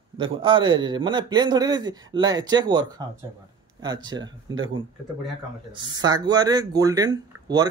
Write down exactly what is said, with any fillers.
देखो अरे रे माने प्लेन धड़ी रे चेक वर्क। हां चेक वर्क। अच्छा देखो केते बढ़िया काम है सागुआ रे गोल्डन वर्क